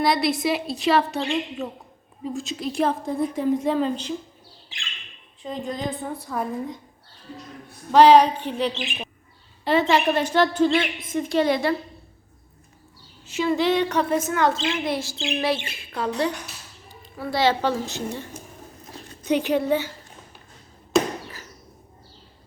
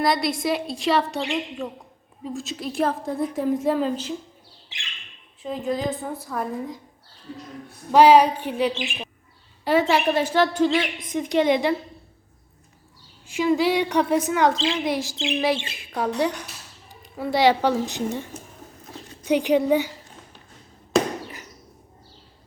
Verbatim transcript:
Neredeyse iki haftadır yok. Bir buçuk iki haftadır temizlememişim. Şöyle görüyorsunuz halini. Bayağı kirletmişler. Evet arkadaşlar, tülü sirkeledim. Şimdi kafesin altını değiştirmek kaldı. Onu da yapalım şimdi. Tekerle.